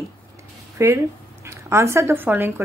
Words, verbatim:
फिर answer the following